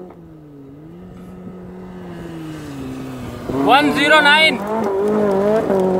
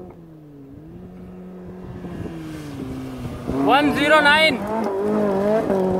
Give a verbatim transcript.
one zero nine